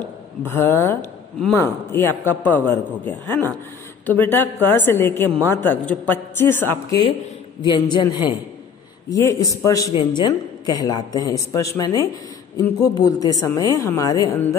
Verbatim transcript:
भ म, ये आपका प वर्ग हो गया है ना। तो बेटा क से लेके म तक जो पच्चीस आपके व्यंजन हैं ये स्पर्श व्यंजन कहलाते हैं। स्पर्श माने इनको बोलते समय हमारे अंदर